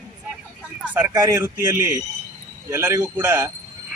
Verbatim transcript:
ಸರ್ಕಾರಿ ವೃತ್ತಿಯಲ್ಲಿ ಎಲ್ಲರಿಗೂ ಕೂಡ